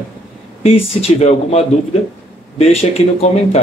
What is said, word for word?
E se tiver alguma dúvida, deixa aqui no comentário.